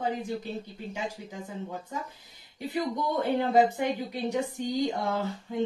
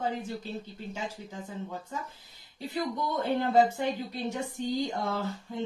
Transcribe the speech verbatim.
Enquiries, you can keep in touch with us on WhatsApp. If you go in a website, you can just see uh, in